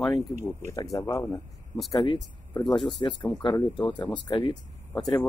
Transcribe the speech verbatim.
маленькой буквы. Так забавно. Московит предложил светскому королю то-то. Московит потребовал